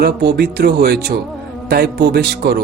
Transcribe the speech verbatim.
তোমরা পবিত্র হয়েছ, তাই প্রবেশ করো।